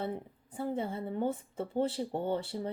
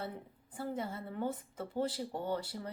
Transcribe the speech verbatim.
성장하는 모습도 보시고 심으시면